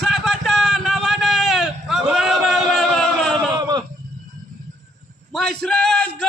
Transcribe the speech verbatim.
साहेबांच्या नावाने म्हैसरज